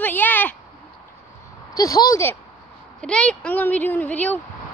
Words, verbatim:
But yeah, just hold it. Today I'm going to be doing a video